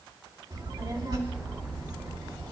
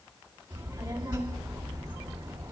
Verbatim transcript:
Ada